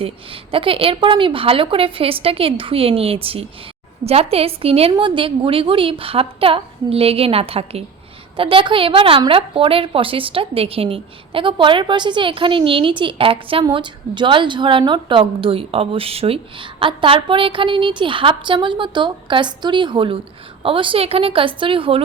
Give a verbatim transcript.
দেখো এরপর আমি ভালো করে ফেসটাকে ধুয়ে নিয়েছি যাতে স্কিনের মধ্যে গুড়ি গুড়ি ভাবটা লেগে না থাকে। তা দেখো এবার আমরা পরের প্রসেসটা দেখে নিই। দেখো পরের প্রসেসে এখানে নিয়ে নিচ্ছি এক চামচ জল ঝরানো টক দই অবশ্যই, আর তারপরে এখানে নিচ্ছি হাফ চামচ মতো কস্তুরি হলুদ। অবশ্যই এখানে কস্তুরি হলুদ